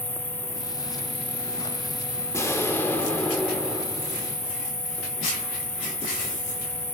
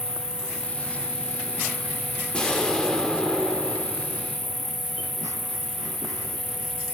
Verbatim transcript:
(no speech)